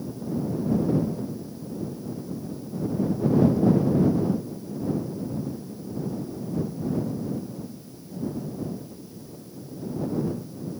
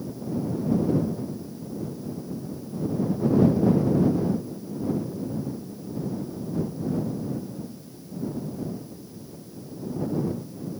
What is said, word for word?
(no speech)